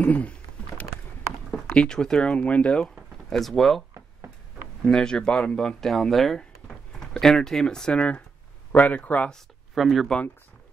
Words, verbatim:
each with their own window as well. And there's your bottom bunk down there. Entertainment center right across from your bunks.